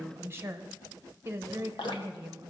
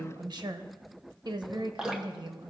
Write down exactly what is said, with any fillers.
I'm sure. It is very kind of you.